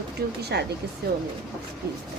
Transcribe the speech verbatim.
बच्चों की शादी किससे होनी है प्लीज।